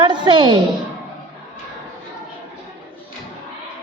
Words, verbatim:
से